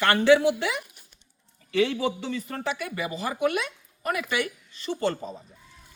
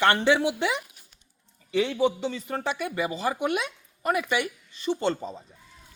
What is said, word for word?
কাণ্ডের মধ্যে এই বৌদ্ধ মিশ্রণটাকে ব্যবহার করলে অনেকটাই সুফল পাওয়া যায়।